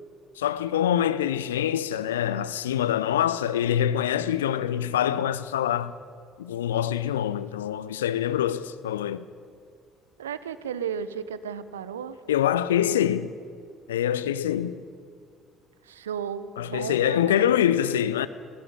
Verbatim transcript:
Só que como é uma inteligência, né, acima da nossa, ele reconhece o idioma que a gente fala e começa a falar o nosso idioma. Então, isso aí me lembrou o que você falou aí. Será que é aquele o dia que a Terra parou? Eu acho que é esse aí. É, eu acho que é esse aí. Show. Acho que é esse aí. É com o Keanu Reeves esse aí, não é?